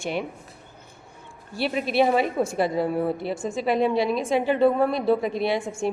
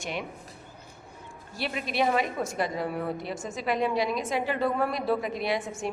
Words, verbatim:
चयन, ये प्रक्रिया हमारी कोशिका द्रव्य में होती है। अब सबसे पहले हम जानेंगे सेंट्रल डोग्मा में दो प्रक्रियाएं सबसे